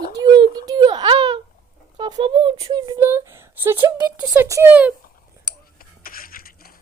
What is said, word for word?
Gidiyor gidiyor. Aa, kafamı uçurdu lan. Saçım gitti saçım.